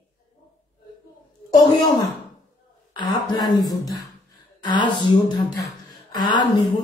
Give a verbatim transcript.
Orioma a plan niveau da a zio danta a niveau